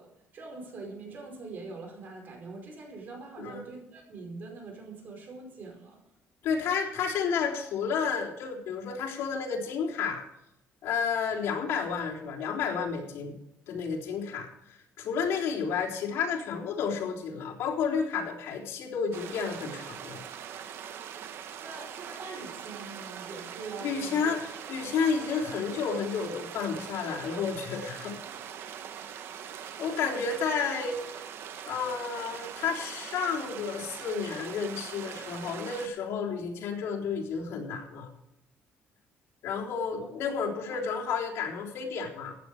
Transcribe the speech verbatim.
政策移民政策也有了很大的改变。我之前只知道他好像对难民的那个政策收紧了。对他，他现在除了就比如说他说的那个金卡，呃，两百万是吧？两百万美金的那个金卡。除了那个以外，其他的全部都收紧了，包括绿卡的排期都已经变得很长了。雨前，雨前已经很久很久都办不下来了，我觉得。我感觉在，呃，他上个四年任期的时候，那个时候旅行签证就已经很难了。然后那会儿不是正好也赶上非典嘛。